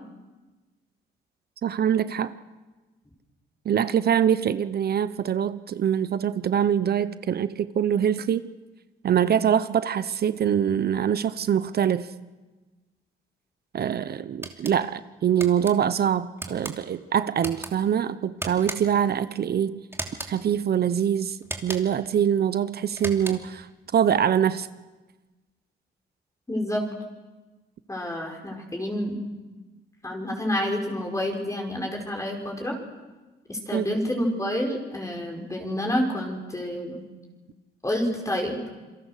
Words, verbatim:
صح، عندك حق. الاكل فعلا بيفرق جدا. يعني أنا فترات من فتره كنت بعمل دايت، كان اكلي كله هيلثي. لما رجعت الخبط حسيت ان انا شخص مختلف. أه لا، يعني الموضوع بقى صعب، آه، بقيت اتقل. فاهمه؟ كنت اتعودتي بقى على اكل ايه، خفيف ولذيذ. دلوقتي الموضوع بتحسي انه طابق على نفسك. بالظبط. فاحنا محتاجين عامة عادة الموبايل دي. يعني أنا جت عليا فترة استبدلت الموبايل آه، بإن أنا كنت آه، قلت طيب